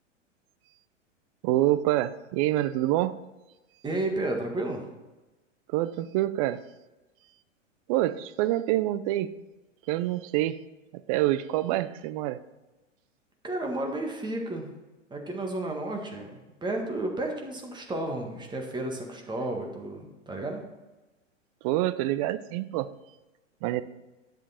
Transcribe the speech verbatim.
Opa, e aí, mano, tudo bom? E aí, Pedro, tranquilo? Tô tranquilo, cara. Pô, deixa eu te fazer uma pergunta aí, que eu não sei até hoje. Qual bairro que você mora? Cara, eu moro em Benfica, aqui na Zona Norte, perto, pertinho de São Cristóvão. A gente tem a feira de São Cristóvão e tudo, tá ligado? Pô, tô ligado sim, pô. Maneiro.